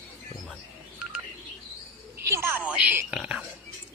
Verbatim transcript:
训大模式。啊